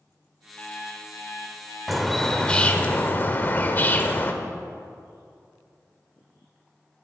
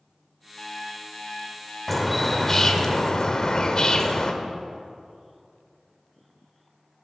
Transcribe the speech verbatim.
(no speech)